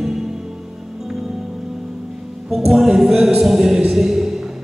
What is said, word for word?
Pourquoi les veuves sont délaissées?